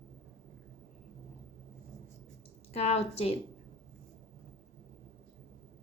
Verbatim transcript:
เก้าเจ็ด